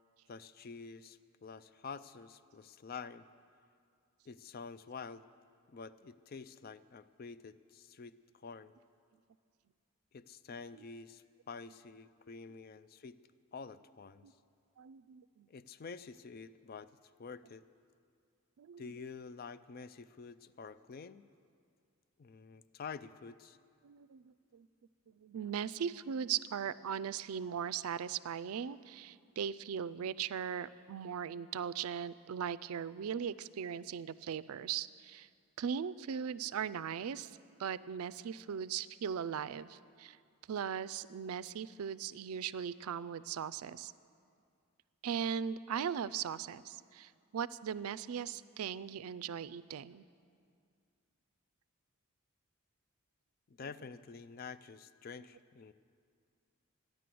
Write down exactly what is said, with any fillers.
plus cheese, plus hot sauce, plus lime. It sounds wild, but it tastes like upgraded street corn. It's tangy, spicy, creamy, and sweet all at once. It's messy to eat, but it's worth it. Do you like messy foods or clean? Mm, tidy foods? Messy foods are honestly more satisfying. They feel richer, more indulgent, like you're really experiencing the flavors. Clean foods are nice, but messy foods feel alive. Plus, messy foods usually come with sauces. And I love sauces. What's the messiest thing you enjoy eating? Definitely nachos drenched in